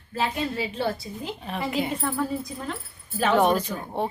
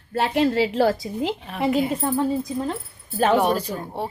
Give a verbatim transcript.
Black and red లో వచ్చింది. And దీనికి సంబంధించి మనం బ్లౌజ్